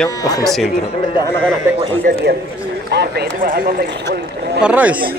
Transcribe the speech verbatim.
وخمسين درهم. الرئيس